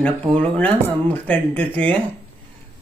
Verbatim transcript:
Napulo na, mamusta dito siya.